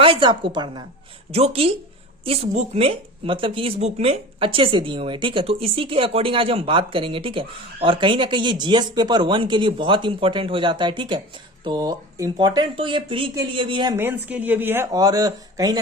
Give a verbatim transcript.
Wise आपको पढ़ना है, जो कि इस बुक में मतलब कि इस बुक में अच्छे से दिए हुए हैं, ठीक है। तो इसी के अकॉर्डिंग आज हम बात करेंगे, ठीक है। और कहीं ना कहीं ये जीएस पेपर वन के लिए बहुत इंपॉर्टेंट हो जाता है, ठीक है। तो इंपॉर्टेंट तो ये प्री के लिए भी है, मेंस के लिए भी है, और कहीं ना